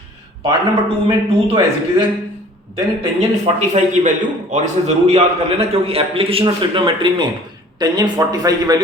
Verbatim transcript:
part number two में to तो as it is है, देन टेंजेंट पैंतालीस की वैल्यू, और इसे जरूर याद कर लेना क्योंकि एप्लीकेशन ऑफ ट्रिग्नोमेट्री में टेंजेंट पैंतालीस की वैल्यू